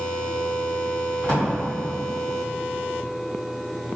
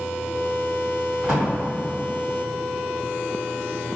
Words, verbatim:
(no speech)